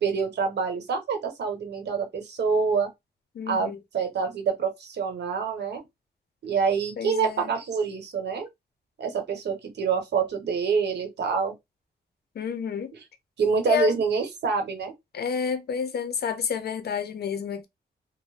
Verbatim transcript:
perder o trabalho, isso afeta a saúde mental da pessoa, uhum. afeta a vida profissional, né? E aí, pois quem vai é. pagar por isso, né? Essa pessoa que tirou a foto dele e tal. Uhum. Que muitas e vezes eu... ninguém sabe, né? É, pois é, não sabe se é verdade mesmo.